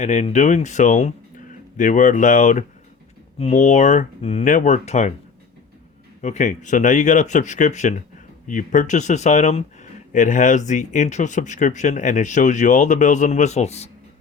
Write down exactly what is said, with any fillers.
And in doing so, they were allowed more network time. Okay, so now you got a subscription. You purchase this item, it has the intro subscription, and it shows you all the bells and whistles.